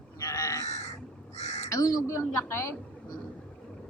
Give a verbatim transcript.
Ayun, yung laki.